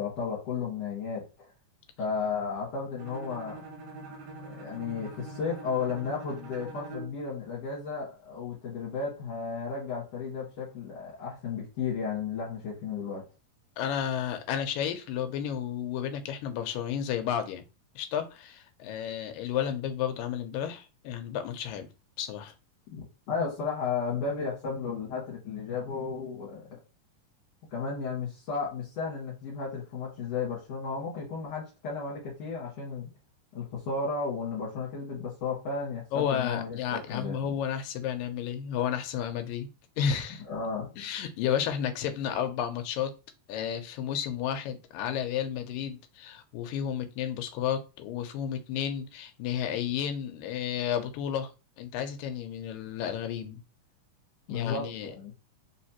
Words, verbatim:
يعتبر كله نهائيات، فاعتقد ان هو يعني في الصيف او لما ياخد فترة كبيرة من الاجازة والتدريبات هيرجع الفريق ده بشكل احسن بكتير يعني من اللي احنا شايفينه دلوقتي. انا انا شايف اللي هو بيني وبينك احنا برشلونيين زي بعض يعني قشطه. آه الولد امبابي برضه عمل امبارح يعني بقى ماتش حلو بصراحه. ايوه الصراحة مبابي يحسب له الهاتريك اللي جابه و- وكمان يعني مش صعب مش سهل انك تجيب هاتريك في ماتش زي برشلونة. هو ممكن يكون محدش اتكلم عليه كتير عشان الخسارة وان برشلونة كسبت، بس هو فعلا يحسب هو له ان هو جاب يا ثلاث يا عم، اهداف. هو انا احسب هنعمل ايه؟ هو انا احسب مع مدريد. اه يا باشا احنا كسبنا اربع ماتشات آه، في موسم واحد على ريال مدريد، وفيهم اتنين بسكورات وفيهم اتنين نهائيين آه، بطولة. انت عايز إيه تاني من ال- الغريم بالظبط يعني؟ يعني.